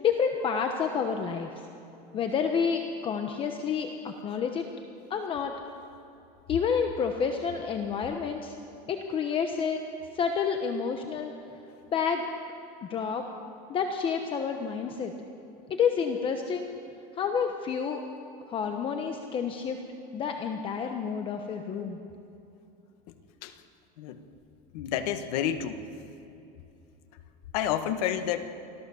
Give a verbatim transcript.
different parts of our lives, whether we consciously acknowledge it or not. Even in professional environments, it creates a subtle emotional backdrop that shapes our mindset. It is interesting how a few harmonies can shift the entire mood of a room. That is very true. I often felt that